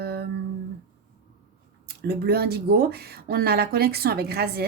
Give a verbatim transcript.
euh, le bleu indigo. On a la connexion avec Raziel.